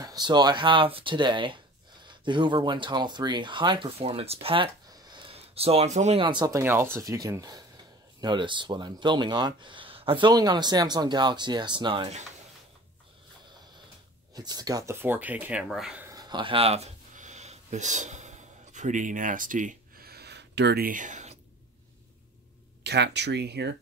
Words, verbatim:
So I have today the Hoover Wind Tunnel three High Performance P E T. So I'm filming on something else, if you can notice what I'm filming on. I'm filming on a Samsung Galaxy S nine. It's got the four K camera. I have this pretty nasty, dirty cat tree here.